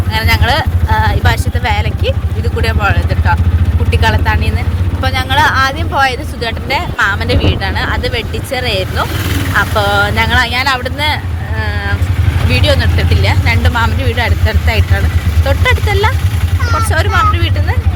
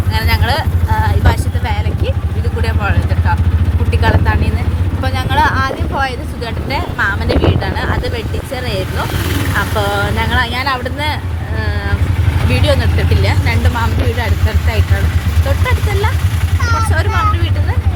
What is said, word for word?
അങ്ങനെ ഞങ്ങൾ ഈ വർഷത്തെ വേലയ്ക്ക് ഇത് കൂടെ പോയത് കേട്ടോ, കുട്ടിക്കാലത്താണിന്ന്. അപ്പോൾ ഞങ്ങൾ ആദ്യം പോയത് സുധേട്ടൻ്റെ മാമൻ്റെ വീടാണ്, അത് വെട്ടിച്ചേറായിരുന്നു. അപ്പോൾ ഞങ്ങൾ ഞാൻ അവിടുന്ന് വീഡിയോ ഒന്നും എടുത്തിട്ടില്ല. രണ്ട് മാമൻ്റെ വീട് അടുത്തടുത്തായിട്ടാണ്, തൊട്ടടുത്തല്ല, കുറച്ച് ഒരു മാമൻ്റെ വീട്ടിൽ നിന്ന്